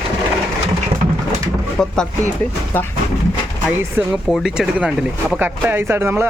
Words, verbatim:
അപ്പോൾ തട്ടിയിട്ട് ഐസ് അങ്ങ് പൊടിച്ചെടുക്കുന്നുണ്ടല്ലേ. അപ്പോൾ കട്ട ഐസായിട്ട് നമ്മൾ